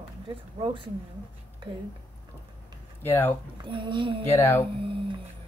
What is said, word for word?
I'm just roasting you, pig. Get out. Get out.